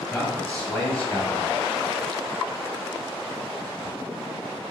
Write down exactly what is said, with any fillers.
Got the slaves got